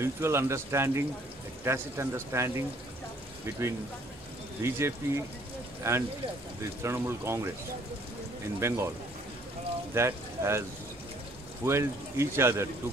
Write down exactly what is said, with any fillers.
Mutual understanding, a tacit understanding between B J P and the Trinamool Congress in Bengal that has fueled each other to